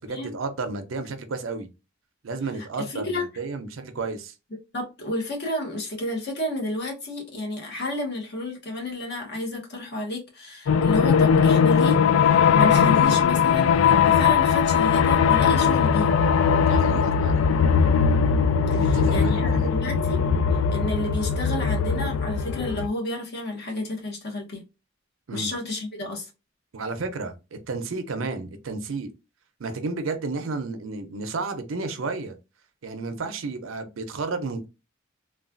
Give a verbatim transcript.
بجد يتقدر ماديا بشكل كويس قوي. لازم يتقدر الفكرة ماديا بشكل كويس. بالظبط، والفكرة مش في كده، الفكرة ان دلوقتي يعني حل من الحلول كمان اللي انا عايزة اقترحه عليك، اللي هو طب احنا ليه ما نخليش مثلا لما فعلا خد شهادة يلاقي شغل بيها. دي حقيقة فعلا. انا متفق يعني معاك. احنا دلوقتي ان اللي بيشتغل عندنا على فكرة لو هو بيعرف يعمل الحاجة ديت هيشتغل بيها، مش امم شرط شهادة اصلا. وعلى فكرة التنسيق كمان، التنسيق محتاجين بجد ان احنا ن- ن- نصعب الدنيا شوية. يعني ما ينفعش يبقى بيتخرج من